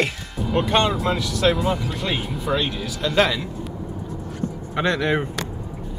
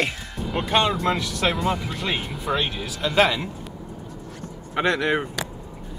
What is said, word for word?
Well, car managed to stay remarkably clean for ages, and then I don't know